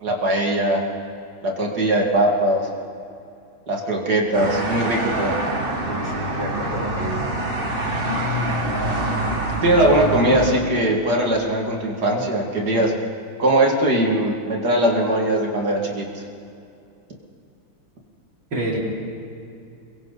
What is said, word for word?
la paella, la tortilla de papas, las croquetas, muy rico todo. ¿Tienes alguna comida así que puedas relacionar con tu infancia? Que digas, como esto y me trae las memorias de cuando era chiquito. Creer.